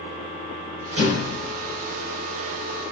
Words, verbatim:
(no speech)